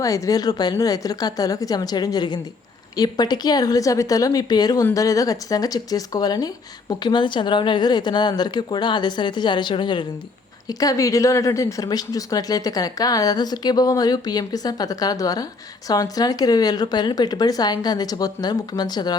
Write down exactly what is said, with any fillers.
ఐదు వేల రూపాయలను రైతుల ఖాతాలోకి జమ చేయడం జరిగింది. ఇప్పటికీ అర్హుల జాబితాలో మీ పేరు ఉందో లేదో ఖచ్చితంగా చెక్ చేసుకోవాలని ముఖ్యమంత్రి చంద్రబాబు నాయుడు గారు రైతులందరికీ కూడా ఆదేశాలు అయితే జారీ చేయడం జరిగింది. ఇక వీడియోలో ఉన్నటువంటి ఇన్ఫర్మేషన్ చూసుకున్నట్లయితే కనుక అన్నదాత సుఖీభవ మరియు పీఎం కిసాన్ పథకాల ద్వారా సంవత్సరానికి ఇరవై వేల రూపాయలను పెట్టుబడి సాయంగా అందించబోతున్నారు ముఖ్యమంత్రి చంద్రబాబు